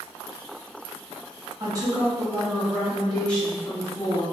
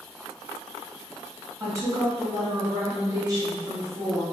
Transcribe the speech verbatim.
I took up the letter of recommendation from the floor.